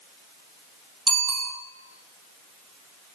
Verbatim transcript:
(no speech)